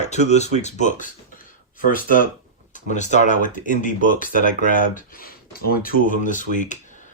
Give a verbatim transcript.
To this week's books. First up, I'm going to start out with the indie books that I grabbed. Only two of them this week.